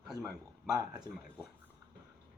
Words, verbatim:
하지 말고 말 하지 말고